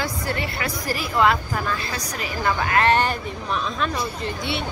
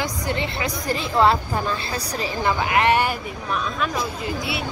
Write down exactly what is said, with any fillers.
حسري حسري وعطنا حسري إنه عادي ما هنوجودين